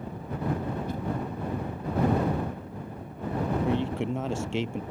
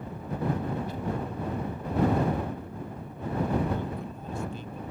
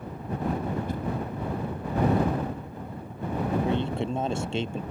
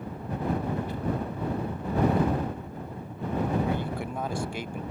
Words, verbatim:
where you could not escape an